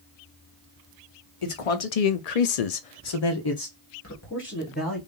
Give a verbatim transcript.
its quantity increases so that its proportionate value